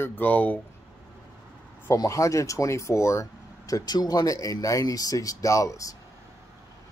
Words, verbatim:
go from one hundred twenty-four dollars to two hundred ninety-six dollars.